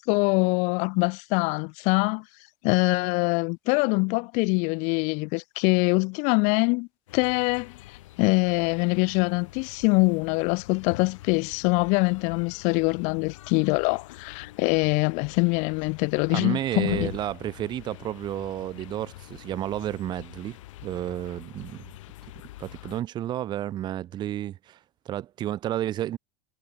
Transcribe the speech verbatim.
Conosco abbastanza, eh, poi vado un po' a periodi perché ultimamente eh, me ne piaceva tantissimo una che l'ho ascoltata spesso, ma ovviamente non mi sto ricordando il titolo. E vabbè, se mi viene in mente te lo A dirò me poi. la preferita proprio dei Doors si chiama Lover Medley. Eh, fa tipo Don't you love her madly? Te la, ti- te la devi